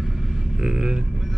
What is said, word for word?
Ee,